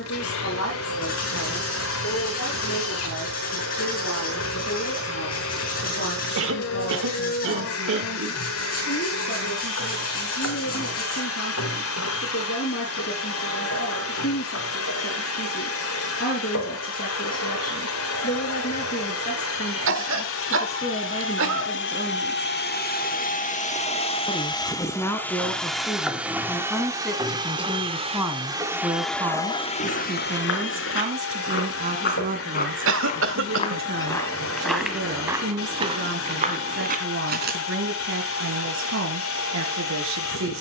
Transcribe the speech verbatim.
Produce a light source current that will help maple parts to cool water with a wastewater. But Singapore is densely crowded. In these sublocated deteriorating existing concrete with a well-marked difference in color between the sexes of certain species are dangerous to sexual selection, though it has not been the best kind of design to destroy by the male of its ornaments. Betty was now ill of fever and unfit to continue the climb, whereupon his companions promised to bring out his loved ones if he would return to Lero, who Mister Johnson had sent along to bring the pack animals home after they should cease